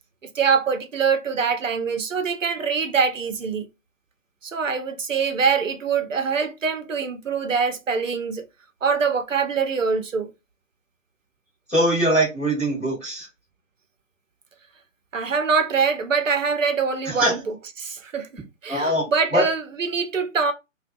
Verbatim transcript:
if they are particular to that language, so they can read that easily. So I would say where it would help them to improve their spellings or the vocabulary also. So you like reading books. I have not read, but I have read only one books. Oh, but but uh, we need to talk.